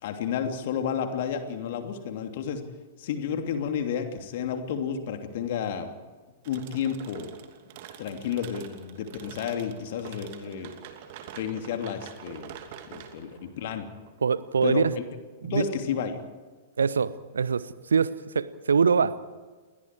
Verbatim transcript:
al final solo va a la playa y no la busca, ¿no? Entonces, sí, yo creo que es buena idea que sea en autobús para que tenga un tiempo tranquilo de, de pensar y quizás re, re, reiniciar la, este, el, el plan. ¿Podrías? Pero, todo es que sí vaya. Eso, eso, sí, seguro va.